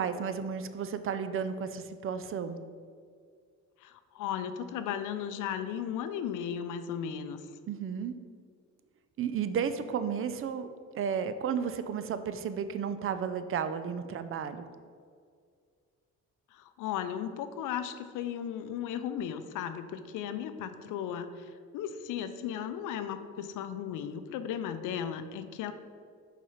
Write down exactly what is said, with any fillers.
mais ou menos que você está lidando com essa situação? Olha, eu tô trabalhando já ali um ano e meio, mais ou menos. Uhum. E, e desde o começo, é, quando você começou a perceber que não estava legal ali no trabalho? Olha, um pouco eu acho que foi um, um erro meu, sabe? Porque a minha patroa, em si, assim, ela não é uma pessoa ruim. O problema dela é que ela